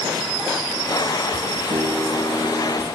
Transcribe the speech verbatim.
(no speech)